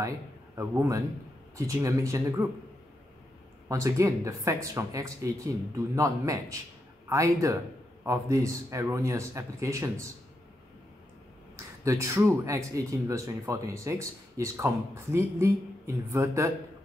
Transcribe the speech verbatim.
a woman teaching a mixed gender group. Once again, the facts from Acts eighteen do not match either of these erroneous applications. The true Acts eighteen verse twenty-four to twenty-six is completely inverted